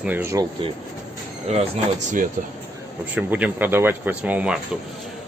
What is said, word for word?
Желтые разного цвета. В общем, будем продавать к восьмому марта.